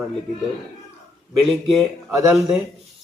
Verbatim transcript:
ಮಾಡಲಿಕ್ಕಿದ್ದೇವೆ. ಬೆಳಿಗ್ಗೆ ಅದಲ್ಲದೆ